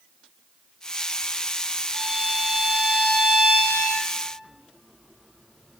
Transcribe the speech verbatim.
(no speech)